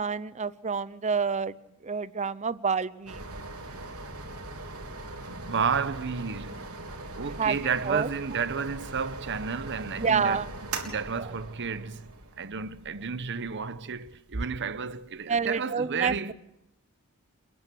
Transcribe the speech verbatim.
Khan uh, from the uh, drama Balveer. Balveer. Okay, Have you that was in watched? that was in sub channel, and I think that Yeah. that was for kids. I don't I didn't really watch it, even if I was a kid. Well, That it was was my very